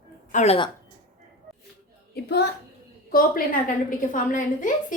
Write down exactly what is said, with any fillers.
அவ்வளோதான். இப்போ கோப்லேனார் கண்டுபிடிக்க ஃபார்முலா என்னது?